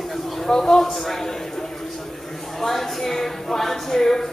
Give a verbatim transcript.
Vocals. One, two, one, two.